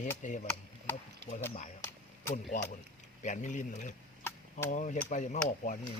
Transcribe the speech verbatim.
เฮ็ดเฮ็ดแบบแล้วปวดสบายครับพ่นกว่าพ่นเปลี่ยนมิลลินเลยเอาเฮ็ดไปจะไม่ออกกว่านี่